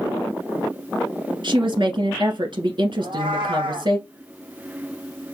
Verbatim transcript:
She was making an effort to be interested in the conversation.